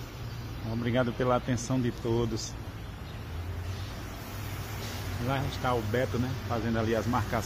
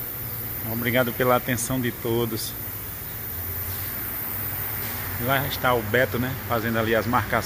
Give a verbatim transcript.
Obrigado pela atenção de todos. Lá está o Beto, né? Fazendo ali as marcações.